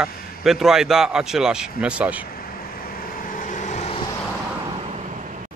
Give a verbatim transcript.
pentru a-i da același mesaj.